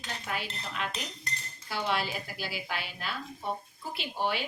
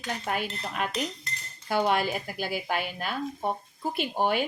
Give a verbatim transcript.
lang tayo nitong ating kawali at naglagay tayo ng cooking oil.